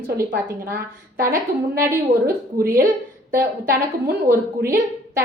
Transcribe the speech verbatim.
சொல்லி பார்த்தீங்கன்னா, தனக்கு முன்னாடி ஒரு குரில், த தனக்கு முன் ஒரு குரில்,